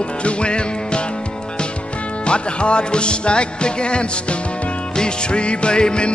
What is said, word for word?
to win, but the odds were stacked against them. These three brave men